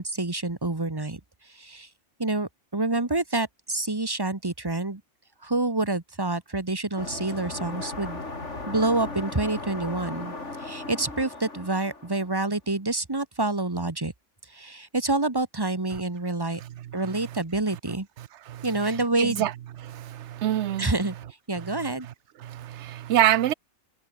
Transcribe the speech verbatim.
relaxation overnight. You know, remember that sea shanty trend? Who would have thought traditional sailor songs would blow up in twenty twenty-one? It's proof that vir- virality does not follow logic. It's all about timing and reli- relatability. You know, and the way, Exactly. yeah, go ahead. Yeah, I mean,